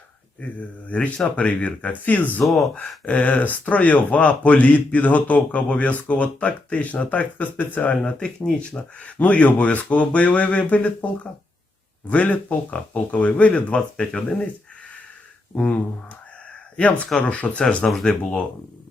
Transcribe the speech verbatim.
річна перевірка, фізо, строєва, політпідготовка обов'язково, тактична, тактико-спеціальна, технічна. Ну і обов'язково бойовий виліт полка. Виліт полка. Полковий виліт, двадцять п'ять одиниць. Я вам скажу, що це ж завжди було